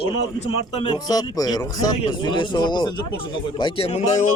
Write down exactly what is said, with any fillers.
он алтынчы мартта мен ruxsatmi ruxsatmi сөйлесіп Байке мындай